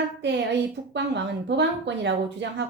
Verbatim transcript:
때의 북방왕은 법왕권이라고 주장하고